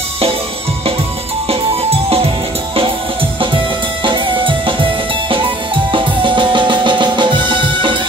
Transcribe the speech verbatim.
(no speech)